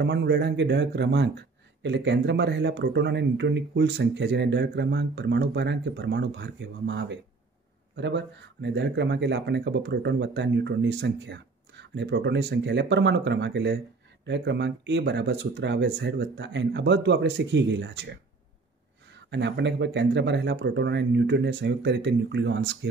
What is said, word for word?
परमाणु दळांक के दળ क्रमांक એટલે કેન્દ્રમાં રહેલા પ્રોટોન અને ન્યુટ્રોનની કુલ સંખ્યા જેને દળ ક્રમાંક પરમાણુ ભારાંક કે પરમાણુ ભાર કહેવામાં આવે બરાબર। અને દળ ક્રમાંક એટલે આપણને ખબર પ્રોટોન વત્તા ન્યુટ્રોનની સંખ્યા અને પ્રોટોનની સંખ્યા એટલે પરમાણુ ક્રમાંક એટલે દળ ક્રમાંક એ બરાબર સૂત્ર આવે ઝેડ વત્તા એન। આ બધું આપણે શીખી ગયેલા છે અને આપણને ખબર કેન્દ્રમાં રહેલા પ્રોટોન અને ન્યુટ્રોનને સંયુક્ત રીતે ન્યુક્લિયોન્સ